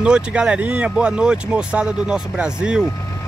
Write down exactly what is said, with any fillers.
Boa noite, galerinha, boa noite, moçada do nosso Brasil.